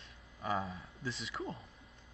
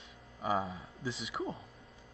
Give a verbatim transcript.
uh, this is cool.